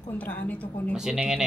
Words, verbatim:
kontrakan itu konek. Mesin yang ini.